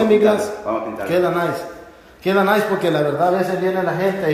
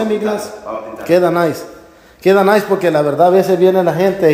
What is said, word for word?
Miglas, oh, queda nice. Queda nice porque la verdad a veces viene la gente